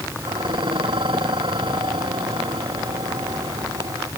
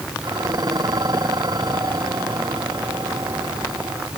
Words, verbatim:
(no speech)